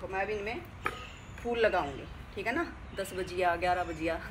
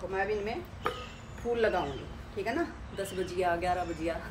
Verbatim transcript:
तो मैं भी इनमें फूल लगाऊंगी, ठीक है ना। दस बजिया ग्यारह बजिया